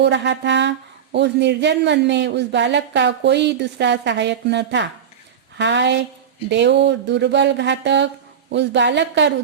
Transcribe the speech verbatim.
हो रहा था। उस निर्जन वन में उस बालक का कोई दूसरा सहायक न था। हाय देव, दुर्बल घातक! उस बालक का